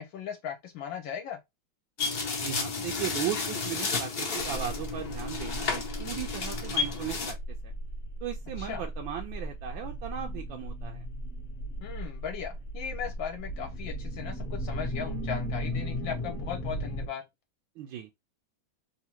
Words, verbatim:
Mindfulness practice माना जाएगा? जी हाँ, देखिए रोज़ कुछ मिनट प्राकृतिक आवाज़ों पर ध्यान देना पूरी तरह से माइंडफुलनेस प्रैक्टिस है। तो इससे मन अच्छा। वर्तमान में रहता है और तनाव भी कम होता है। हम्म, बढ़िया। ये मैं इस बारे में काफी अच्छे से ना सब कुछ समझ गया हूँ। जानकारी देने के लिए आपका बहुत बहुत धन्यवाद। जी।